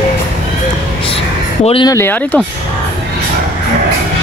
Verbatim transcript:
Original है यार ये तो।